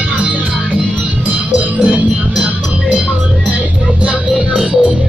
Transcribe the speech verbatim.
(no speech)